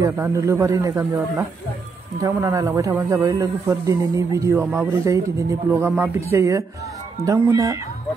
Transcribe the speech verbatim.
ना नुलुबारिनि गामियाव आरोना नोंथांमोना नायलांबाय थाबानो जाबाय लोगोफोर दिनैनि भिडिअआ माबोरै जायो दिनैनि ब्लगआ माबायदि जायो नोंथांमोना